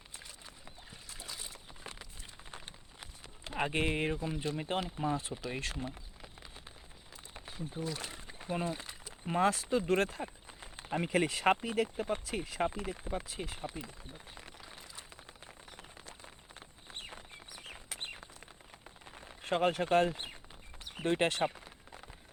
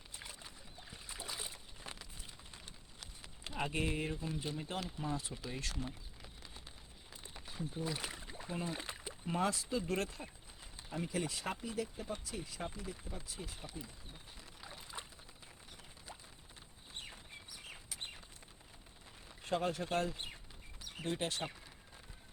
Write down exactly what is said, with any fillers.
আগে এরকম জমিতে অনেক মাছ হতো এই সময়, কিন্তু কোনো মাছ তো দূরে থাক, আমি খালি সাপই দেখতে পাচ্ছি, সাপই দেখতে পাচ্ছি, সাপই দেখতে পাচ্ছি। সকাল সকাল দুইটা সাপ